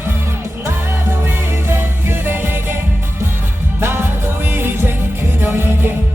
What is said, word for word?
나도 이젠 그대에게 나도 이젠 그녀에게